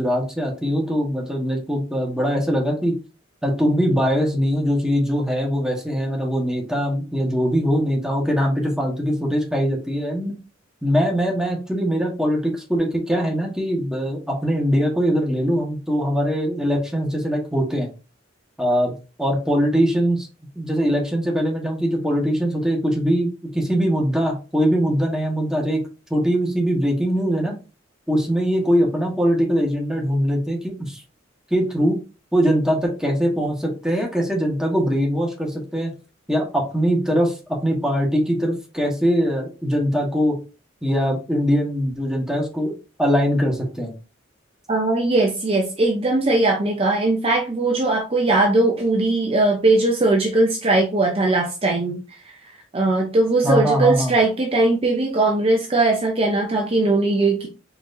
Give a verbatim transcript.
रात से आती हो तो मतलब मेरे को ब- बड़ा ऐसा लगा कि तुम भी बायस नहीं हो, जो चीज जो है वो वैसे है। मतलब वो नेता या जो भी हो, नेताओं के नाम पे जो फालतू की फुटेज खाई जाती है। मैं मैं मैं एक्चुअली मेरा पॉलिटिक्स को लेके क्या है ना कि ब- अपने इंडिया को ही अगर ले लो हम, तो हमारे इलेक्शंस जैसे लाइक होते हैं। अ, और पॉलिटिशियंस, जैसे इलेक्शन से पहले मैं चाहूँ कि जो पॉलिटिशियंस होते हैं, कुछ भी किसी भी मुद्दा, कोई भी मुद्दा, नया मुद्दा आ जाए, एक छोटी सी भी ब्रेकिंग न्यूज है ना, उसमें ये कोई अपना पॉलिटिकल एजेंडा ढूंढ लेते हैं कि उसके थ्रू वो जनता तक कैसे पहुंच सकते हैं, या कैसे जनता को ब्रेन वॉश कर सकते हैं, या अपनी तरफ, अपनी पार्टी की तरफ कैसे अ, जनता को या इंडियन जो जनता है उसको अलाइन कर सकते हैं। यस यस, एकदम सही आपने कहा। इनफैक्ट वो जो आपको याद हो उरी अ, पे जो सर्जिकल स्ट्राइक हुआ था लास्ट टाइम, तो वो हाँ हाँ सर्जिकल हाँ हाँ। स्ट्राइक के टाइम पे भी कांग्रेस का ऐसा कहना था कि इन्होंने ये